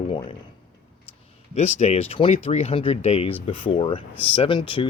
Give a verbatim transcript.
Warning. This day is twenty-three hundred days before seven two